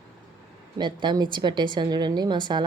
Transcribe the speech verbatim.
మెత్త మిర్చి పట్టేసాను చూడండి మసాలా.